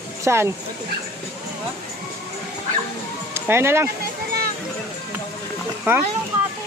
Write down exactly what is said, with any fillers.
Saan? Ayun na lang. Ha?